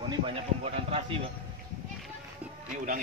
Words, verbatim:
Ini banyak pembuatan terasi, Pak. Ini udang